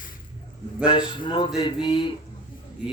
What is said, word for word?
Vaishno Devi